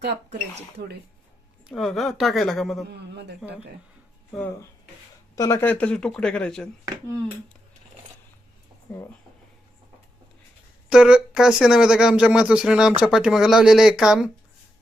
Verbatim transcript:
काप करायचे थोडे. हो का, टाकायला का मदत मदत टाकाय. त्याला काय त्याचे तुकडे करायचे. तर काय सेना माहिती का, आमच्या मातोश्रीनं आमच्या पाठीमागे लावलेलं आहे काम.